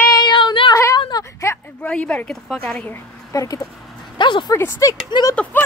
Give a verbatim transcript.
Hell no, hell no. Hell, bro, you better get the fuck out of here. Better get the... That was a freaking stick. Nigga, what the fuck?